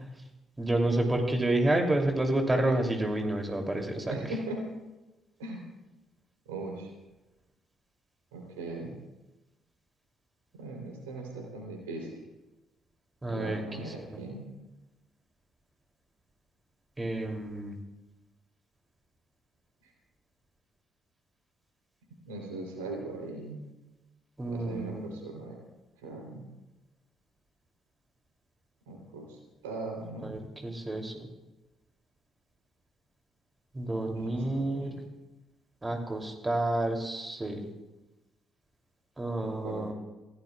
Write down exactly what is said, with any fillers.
Yo no sé por qué yo dije, ay, voy a hacer las gotas rojas y yo, uy, no, eso va a parecer sangre. Uy, ok. Bueno, este no está tan difícil. A ver, ¿qué Veamos hice? aquí. Em, Entonces algo ahí. Pues hay una mm, persona acá, a acostada. ver, ¿qué es eso? Dormir, acostarse. Ah,